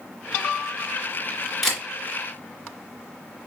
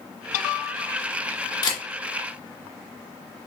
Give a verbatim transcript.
(no speech)